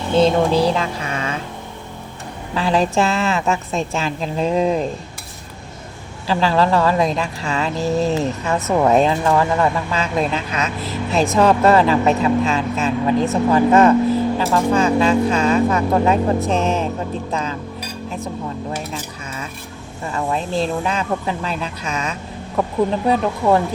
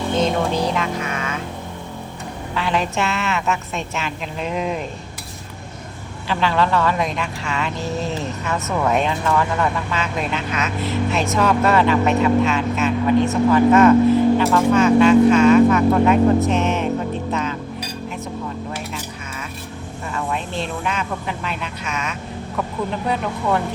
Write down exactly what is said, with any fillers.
เมนูนี้นะคะมาเลยจ้าตักใส่จานกันเลยกำลังร้อนๆเลยนะคะนี่ข้าวสวยร้อนๆอร่อยมากๆเลยนะคะใครชอบก็นำไปทำทานกันวันนี้สมพรก็นำมาฝากนะคะฝากกดไลค์กดแชร์กดติดตามให้สมพรด้วยนะคะก็เอาไว้เมนูหน้าพบกันใหม่นะคะขอบคุณเพื่อนๆทุกคน